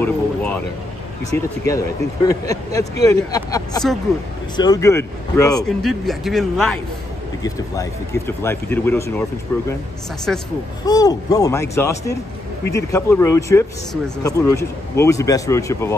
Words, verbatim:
Potable water. You say that together, I think we're, that's good. Yeah. So good. So good, bro. Because indeed, we are giving life. The gift of life, the gift of life. We did a Widows and Orphans program. Successful. Oh, bro, am I exhausted? We did a couple of road trips. So exhausted. A couple of road trips. What was the best road trip of all?